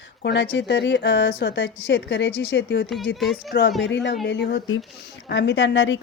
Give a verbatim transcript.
कोणाची तरी स्वतःची शेतकऱ्याची शेती होती जिथे स्ट्रॉबेरी लावलेली होती. आम्ही त्यांना रिक